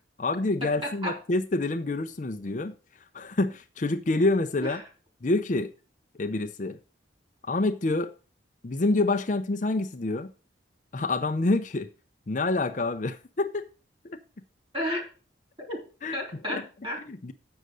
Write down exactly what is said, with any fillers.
Abi diyor gelsin bak test edelim görürsünüz diyor. Çocuk geliyor mesela. Diyor ki e, birisi. Ahmet diyor bizim diyor başkentimiz hangisi diyor. Adam diyor ki ne alaka abi?